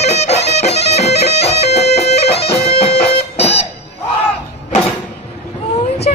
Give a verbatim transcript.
(no speech)